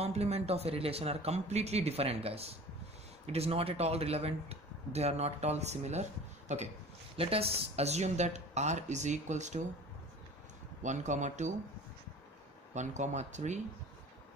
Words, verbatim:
complement of a relation are completely different, guys. It is not at all relevant. They are not at all similar. Okay, let us assume that R is equals to one comma two, one comma three,